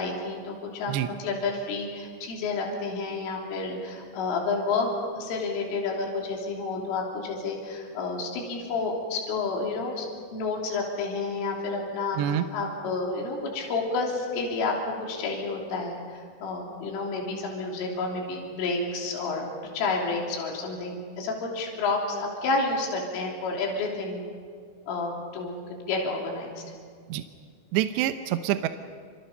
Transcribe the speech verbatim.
आई थी, तो कुछ आप जी, क्लटर फ्री चीजें रखते हैं, या फिर अ, अगर वर्क से रिलेटेड अगर कुछ ऐसी हो तो आप कुछ ऐसे sticky four you know notes रखते हैं, या फिर अपना हुँ, आप यू नो कुछ फोकस के लिए आपको कुछ चाहिए होता है, you know may be some music और मे बी ब्रेक्स और चाय ब्रेक्स और समथिंग, ऐसा कुछ प्रॉप्स आप क्या यूज करते हैं for everything to get organised? जी। देखिए, सबसे पहले